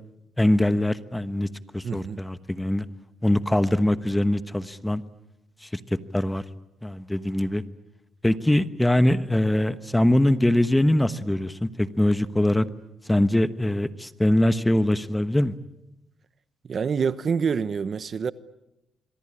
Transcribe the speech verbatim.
engeller, yani ne çıkıyorsa ortaya artık engel, onu kaldırmak üzerine çalışılan şirketler var. Yani dediğin gibi. Peki yani e, sen bunun geleceğini nasıl görüyorsun teknolojik olarak? Sence e, istenilen şeye ulaşılabilir mi? Yani yakın görünüyor. Mesela